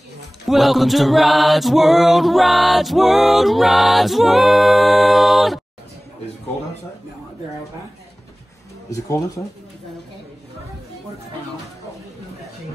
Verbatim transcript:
Welcome to Rod's World, Rod's World, Rod's World. Is it cold outside? No, I'll be right back. Is it cold outside? Is that okay?